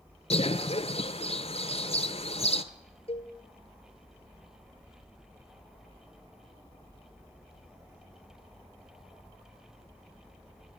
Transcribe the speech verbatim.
(no speech)